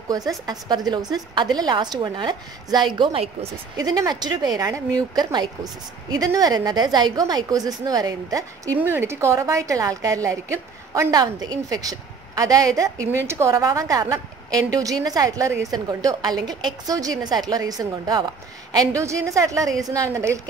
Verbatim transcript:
Mycosis, അസ്പെർജിലോസിസ്, അതിൽ last വണ്ണാണ് സൈഗോമൈക്കോസിസ്. ഇതിൻ്റെ മറ്റൊരു പേരാണ് മ്യൂക്കർ മൈക്കോസിസ്. ഇതെന്ന് പറയുന്നത് സൈഗോമൈക്കോസിസ് എന്ന് പറയുന്നത് ഇമ്മ്യൂണിറ്റി കുറവായിട്ടുള്ള ആൾക്കാരിലായിരിക്കും ഉണ്ടാവുന്നത് ഇൻഫെക്ഷൻ. അതായത് ഇമ്മ്യൂണിറ്റി കുറവാവാൻ കാരണം എൻഡോജീനസ് ആയിട്ടുള്ള റീസൺ കൊണ്ടോ അല്ലെങ്കിൽ എക്സോജീനസ് ആയിട്ടുള്ള റീസൺ കൊണ്ടോ ആവാം. എൻഡോജീനസ് ആയിട്ടുള്ള റീസൺ ആണെന്നുണ്ടെങ്കിൽ